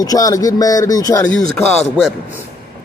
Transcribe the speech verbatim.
Trying to get mad at you, trying to use the car as a weapon.